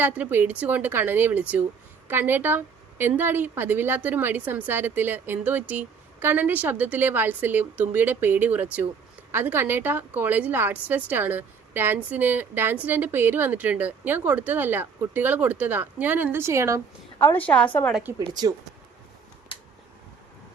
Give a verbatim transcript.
രാത്രി പേടിച്ചുകൊണ്ട് കണ്ണനെ വിളിച്ചു. കണ്ണേട്ടാ, എന്താടി പതിവില്ലാത്തൊരു മടി സംസാരത്തില്, എന്തു പറ്റി? കണ്ണന്റെ ശബ്ദത്തിലെ വാത്സല്യം തുമ്പിയുടെ പേടി കുറച്ചു. അത് കണ്ണേട്ടാ, കോളേജിൽ ആർട്സ് ഫെസ്റ്റ് ആണ്. ഡാൻസിന് ഡാൻസിന് എന്റെ പേര് വന്നിട്ടുണ്ട്. ഞാൻ കൊടുത്തതല്ല, കുട്ടികൾ കൊടുത്തതാ. ഞാൻ എന്തു ചെയ്യണം? അവള് ശ്വാസം അടക്കി പിടിച്ചു.